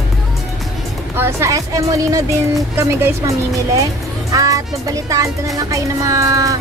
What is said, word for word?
O, sa S M Molino din kami guys mamimili. At babalitaan ko na lang kayo ng mga